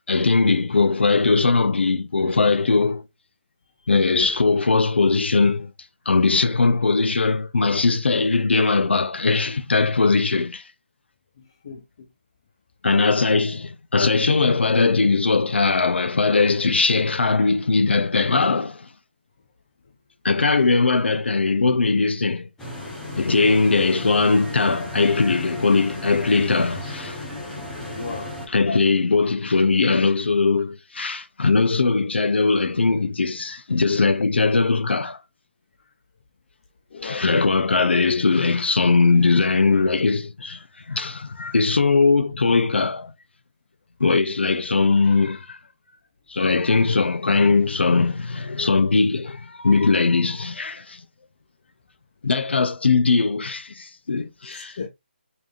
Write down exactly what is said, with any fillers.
I think the proprietor, son of the proprietor, uh, score first position. I'm the second position. My sister even did my back, third position. And as I as I show my father the result, ah, my father used to shake hand with me that time. Ah, I can't remember that time. He bought me this thing. I think there is one tab I play. They call it I play tab. Wow. I play. He bought it for me, and also and also rechargeable. I think it is it is like rechargeable car. Like one car they used to like some design like it's it's so toy car. But it's like some so I think some kind some some big big like this. That car still deal.